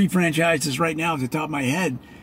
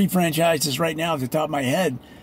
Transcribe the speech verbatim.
franchises right now at the top of my head.